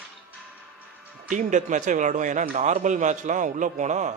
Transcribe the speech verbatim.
Team death மேட்சை விளையாடுவோம். ஏன்னா நார்மல் மேட்ச்லாம் உள்ளே போனால்